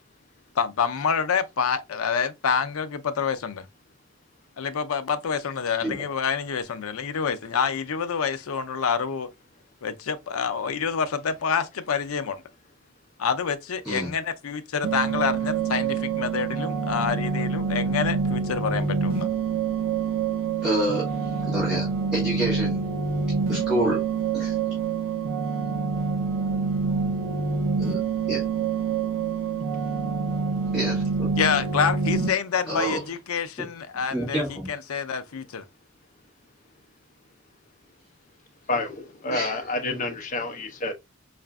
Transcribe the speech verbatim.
നമ്മളുടെ അതായത് താങ്കൾക്ക് ഇപ്പൊ എത്ര വയസ്സുണ്ട്? അല്ല ഇപ്പൊ പത്ത് വയസ്സുണ്ട്, അല്ലെങ്കിൽ പതിനഞ്ച് വയസ്സുണ്ട്, അല്ലെങ്കിൽ ഇരുപത് വയസ്സ്. ആ ഇരുപത് വയസ്സ് കൊണ്ടുള്ള അറിവ് വെച്ച് ഇരുപത് വർഷത്തെ പാസ്റ്റ് പരിചയമുണ്ട്. അത് വെച്ച് എങ്ങനെ ഫ്യൂച്ചർ താങ്കൾ അറിഞ്ഞ സയന്റിഫിക് മെത്തേഡിലും ആ രീതിയിലും എങ്ങനെ ഫ്യൂച്ചർ പറയാൻ പറ്റുമെന്ന്? എന്താ പറയാ, education, school, yeah. Yeah, Clark, he's saying that by oh. education and uh, he can say the future. I, uh, I didn't understand what you said.